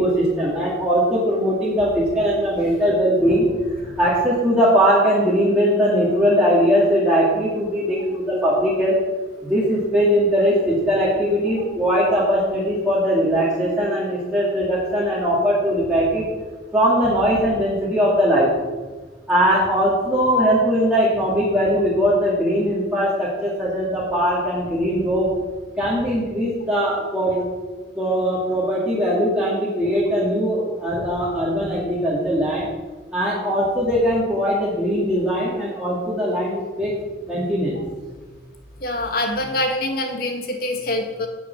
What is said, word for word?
ecosystem and also promoting the physical and the mental well-being. Access to the park and green belts, the natural areas are likely to be linked to the public health. This space encourages physical activities, provides opportunities for the relaxation and stress reduction, and offer to repetitive from the noise and density of the life. And also helpful in the economic value because the green infrastructure such as the park and green grove can be increase the pro- pro- property value, can be create a new uh, uh, urban agriculture land, and also they can provide the green design and also the landscape maintenance. Yeah, urban gardening and green cities help